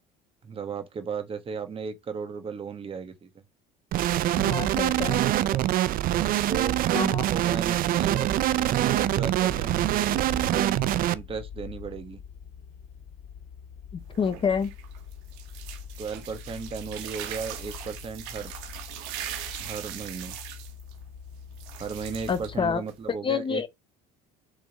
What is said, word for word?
मतलब आपके पास जैसे आपने एक करोड़ रुपए लोन लिया है किसी से, हाँ सर पहले से तो। हाँ हाँ हो गया है। इंटरेस्ट देनी पड़ेगी। ठीक है। ट्वेल्व परसेंट एनुअली हो गया, एक परसेंट हर हर महीने। हर महीने एक परसेंट अच्छा का मतलब तो हो ये गया ये एक।